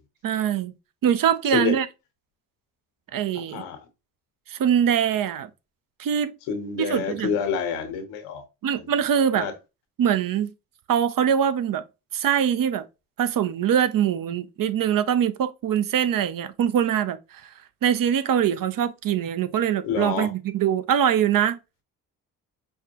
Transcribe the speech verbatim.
ใช่ หนูชอบกินอันนั้นด้วย ส่วนใหญ่ ไอ้ อา Sundae อะ พี่ พี่สุด Sundae ครู้จืัก ออะไรอะ? นึกไม่ออก มัน มันคือแบน่า บ เหมือนเขา เขาเรียกว่าเป็นแบบไส้ที่แบบผสมเลือดหมูนิดหนึ่ง แล้วก็มีพวกวุ้นเส้น อะไรอย่างเงี้ย คุ้น ๆ ไหมคะ? แบบในซีรีส์เกาหลีเขาชอบกิน อย่างเงี้ย หนูก็เลยแบบเหรอ? ลองไปหากินดู อร่อยอยู่นะ